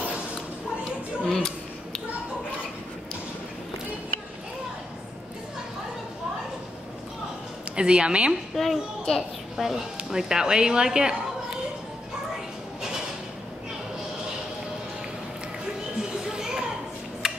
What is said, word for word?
Mm. Is it yummy? Like this way. Like that way you like it?